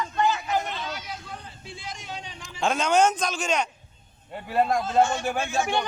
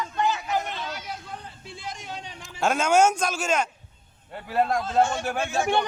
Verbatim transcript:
আরে নামেন চালু করে